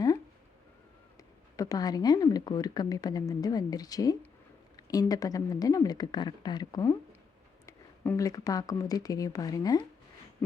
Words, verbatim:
இப்போ பாருங்கள், நம்மளுக்கு ஒரு கம்பி பதம் வந்து வந்துருச்சு. இந்த பதம் வந்து நம்மளுக்கு கரெக்டாக இருக்கும். உங்களுக்கு பார்க்கும்போதே தெரியும் பாருங்கள்.